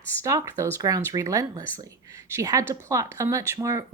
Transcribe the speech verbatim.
stalked those grounds relentlessly. She had to plot a much more